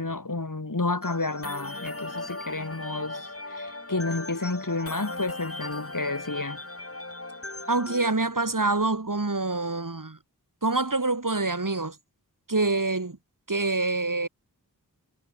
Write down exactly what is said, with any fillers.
no, um, no va a cambiar nada. Entonces, si queremos que nos empiecen a incluir más, pues les tenemos que decir. Aunque ya me ha pasado como con otro grupo de amigos que, que